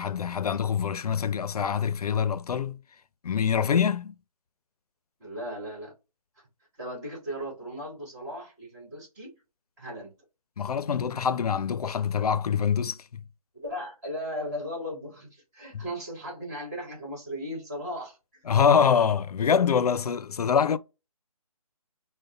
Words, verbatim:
حد حد عندكم في برشلونة سجل أسرع هاتريك في دوري الأبطال؟ مين، رافينيا؟ لا لا لا طب اديك اختيارات: رونالدو، صلاح، ليفاندوسكي، هالاند. ما خلاص، ما انت قلت حد من عندكم وحد تبعكم ليفاندوسكي. لا لا لا غلط برضه. نقصد حد من عندنا احنا كمصريين، صلاح. اه بجد والله، ص- صلاح جاب